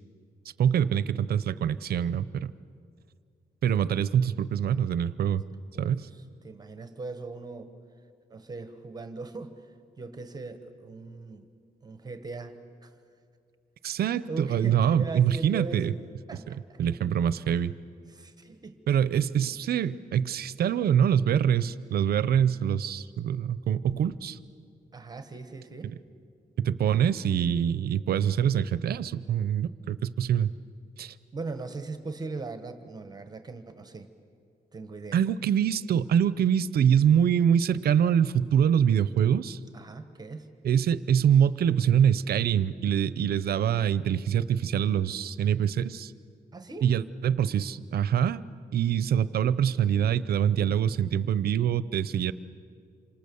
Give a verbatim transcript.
Supongo que depende de qué tanta es la conexión, ¿no? Pero, pero matarías con tus propias manos en el juego, ¿sabes? Uf, ¿te imaginas todo eso uno, no sé, jugando, yo qué sé, un, un G T A? Un Exacto. Ay, no, G T A haciendo eso. imagínate. Es que es el ejemplo más heavy. Sí. Pero es, es, sí, existe algo, ¿no? Los V Rs, los V Rs, los como Oculus, Ajá, sí, sí, sí. que, que te pones y, y puedes hacer eso en G T A, supongo, ¿no? Creo que es posible. Bueno, no sé si es posible, la verdad, no, la verdad que no, no sé, tengo idea. Algo que he visto, algo que he visto y es muy, muy cercano al futuro de los videojuegos. Ajá, ¿qué es? Es, es un mod que le pusieron a Skyrim y, le, y les daba inteligencia artificial a los N P Cs. ¿Ah, sí? Y ya de por sí, ajá, y se adaptaba a la personalidad y te daban diálogos en tiempo en vivo, te seguían